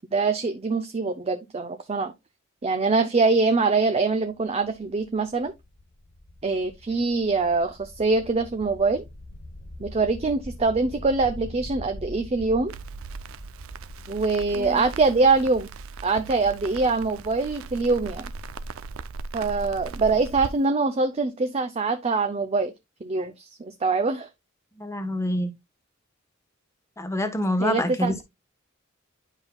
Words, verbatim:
ده شيء، دي مصيبة بجد، انا مقتنعة. يعني انا في ايام عليا، الايام اللي بكون قاعدة في البيت مثلا، آه، في آه، خاصية كده في الموبايل بتوريكي انتي استخدمتي كل ابلكيشن قد ايه في اليوم، مم. وقعدتي قد ايه على اليوم، قعدتي قد ايه على الموبايل في اليوم يعني. فبلاقي ساعات ان انا وصلت لتسع ساعات على الموبايل في اليوم، مستوعبة؟ يا لهوي، لا بجد الموضوع تخيلي بقى تسع. كارثي.